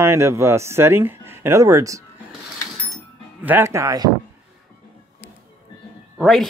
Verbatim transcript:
kind of uh, setting. In other words, that guy right